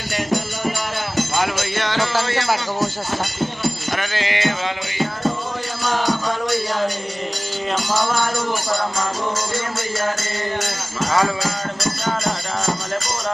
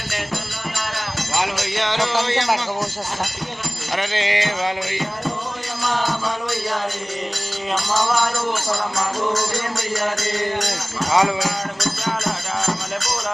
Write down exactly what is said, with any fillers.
వాళ్ళు పోయారు అరే వాళ్ళు అమ్మవారు